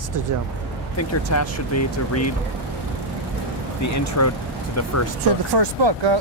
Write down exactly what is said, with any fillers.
to jump. I think your task should be to read the intro to the first book. To the first book. Uh,